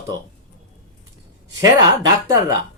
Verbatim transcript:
সেরা ডাক্তাররা